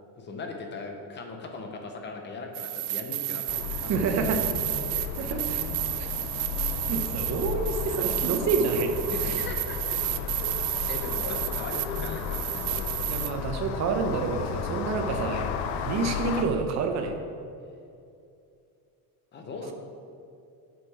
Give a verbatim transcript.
そう慣れてたあの肩の硬さからなんか柔らかくなっちゃってやりにくくなった。どうしてそれ気のせいじゃない？え、でもちょっと変わりそうじゃないかな。いやまあ多少変わるんだろうけどさ、そんななんかさ、認識できるほど変わるかね。あ、どうすか？